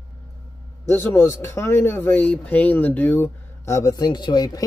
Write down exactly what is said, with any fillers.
This one was kind of a pain to do, uh, but thanks to a